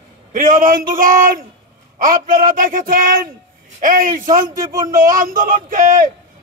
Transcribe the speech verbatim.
প্রিয় বন্ধুগণ, আপনারা দেখেছেন এই শান্তিপূর্ণ আন্দোলনকে